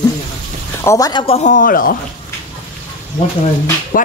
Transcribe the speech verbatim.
อ๋อวัดแอลกอฮอล์เหรอวัดอะไรวัด